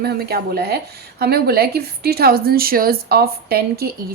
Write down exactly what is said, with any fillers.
में हमें क्या बोला है, हमें बोला है कि fifty thousand shares of ten के ईच